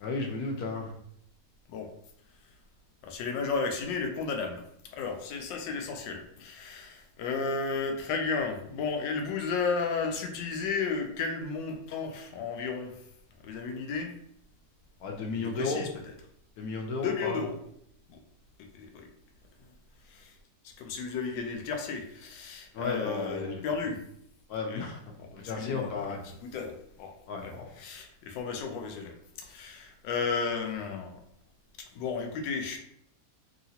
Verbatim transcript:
Ah oui, je me doute, hein. Bon. Alors, si les majeurs est vacciné, il est condamnable. Alors, ça, c'est l'essentiel. Euh, très bien. Bon, elle vous a subtilisé euh, quel montant environ? Vous avez une idée? Ah, deux millions d'euros. peut-être. deux millions d'euros. deux millions d'euros. Bon. Oui. C'est comme si vous aviez gagné le tiercé. Ouais, euh, bah, perdu. Ouais, oui. Bon, le tiercé, on part un petit boutade. Bon, ouais. Alors, les formations professionnelles. Euh, bon, écoutez,